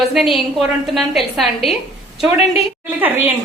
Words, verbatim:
రోజు నేను ఏం కూర వండుతున్నాను తెలుసా అండి? చూడండి, కర్రీ అండి.